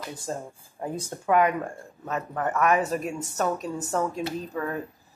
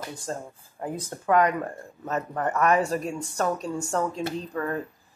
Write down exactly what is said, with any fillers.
himself. I used to pride my, my, my eyes are getting sunken and sunken deeper.